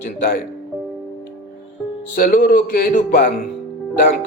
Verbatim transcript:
cintai. Seluruh kehidupan dan